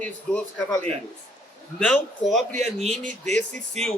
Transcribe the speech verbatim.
dos Cavaleiros. Não cobre anime desse filme.